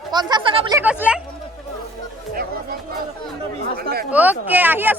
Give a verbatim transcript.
পঞ্চাশ টকা বুলি কৈছিলে। ওকে আহি আছো।